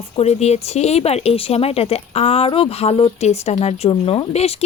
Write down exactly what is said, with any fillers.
Of করে দিয়েছি। এইবার এই সেমাইটাতে আরো ভালো টেস্ট আনার জন্য বেশ